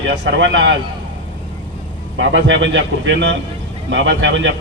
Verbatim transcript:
या सर्वांना आज बाबासाहेबांच्या कृपेनं बाबासाहेबांच्या